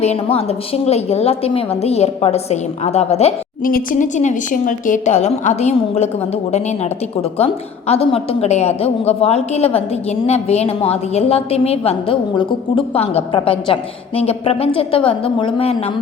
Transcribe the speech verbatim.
வேணுமோ அந்த விஷயங்களை எல்லாத்தையுமே வந்து ஏற்பாடு செய்யும். அதாவது நீங்கள் சின்ன சின்ன விஷயங்கள் கேட்டாலும் அதையும் உங்களுக்கு வந்து உடனே நடத்தி கொடுக்கும். அது மட்டும் கிடையாது, உங்கள் வாழ்க்கையில் வந்து என்ன வேணுமோ அது எல்லாத்தையுமே வந்து உங்களுக்கு கொடுப்பாங்க பிரபஞ்சம். நீங்கள் பிரபஞ்சத்தை வந்து முழுமையாக நம்ப